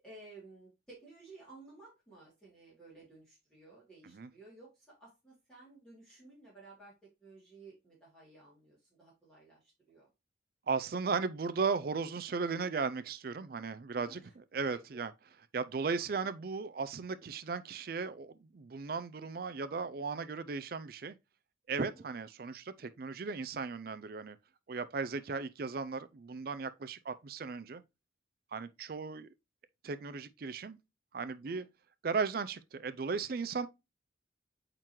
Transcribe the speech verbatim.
Emm, teknolojiyi anlamak mı seni böyle dönüştürüyor, Hı hı. değiştiriyor yoksa aslında sen dönüşümünle beraber teknolojiyi mi daha iyi anlıyorsun, daha kolaylaştırıyor? Aslında, hani, burada horozun söylediğine gelmek istiyorum, hani, birazcık. Evet, Peki. ya ya, dolayısıyla, hani, bu aslında kişiden kişiye, o bulunan duruma ya da o ana göre değişen bir şey. Hı Evet, hı. hani, sonuçta teknolojiyi de insan yönlendiriyor. Hani, o yapay zekâyı ilk yazanlar bundan yaklaşık altmış sene önce, hani, çoğu teknolojik girişim, hani, bir Evet. garajdan çıktı. E, dolayısıyla insan